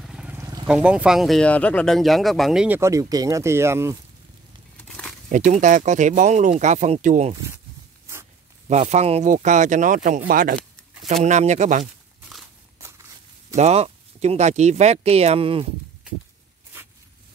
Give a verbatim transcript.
Còn bón phân thì rất là đơn giản các bạn, nếu như có điều kiện thì, thì chúng ta có thể bón luôn cả phân chuồng và phân vô cơ cho nó trong ba đợt trong năm nha các bạn. Đó, chúng ta chỉ vét cái um,